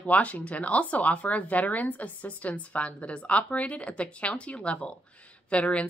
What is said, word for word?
Washington also offer a Veterans Assistance Fund that is operated at the county level. Veterans